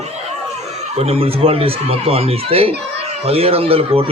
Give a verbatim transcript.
కొన్ని మున్సిపాలిటీస్కి మొత్తం అన్ని ఇస్తే పదిహేను వందల కోట్లు